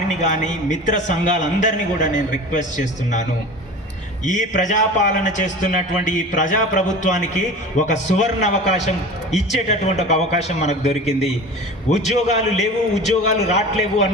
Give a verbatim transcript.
కానీ మిత్ర సంఘాలందరినీ కూడా నేను రిక్వెస్ట్ చేస్తున్నాను, ఈ ప్రజాపాలన చేస్తున్నటువంటి ఈ ప్రజాప్రభుత్వానికి ఒక సువర్ణ అవకాశం ఇచ్చేటటువంటి ఒక అవకాశం మనకు దొరికింది. ఉద్యోగాలు లేవు, ఉద్యోగాలు రావట్లేవు